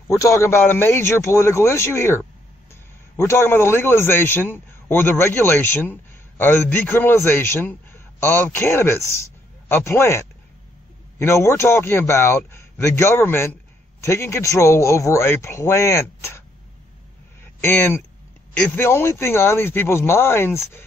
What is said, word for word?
We're talking about a major political issue here. We're talking about the legalization or the regulation or the decriminalization of cannabis, a plant. You know, we're talking about the government taking control over a plant. And if the only thing on these people's minds